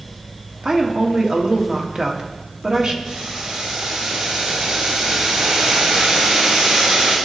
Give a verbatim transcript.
I am only a little knocked up, but I sh-